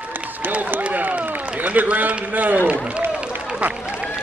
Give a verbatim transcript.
Very skillfully done. The underground gnome.